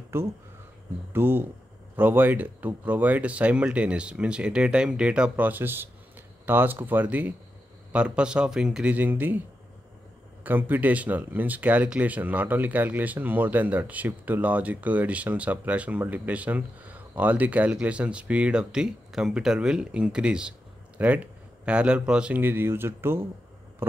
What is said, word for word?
to do provide to provide simultaneous means at a time data process task for the purpose of increasing the computational means calculation, not only calculation, more than that, shift, logic, addition, subtraction, multiplication, all the calculation speed of the computer will increase, right? Parallel processing is used to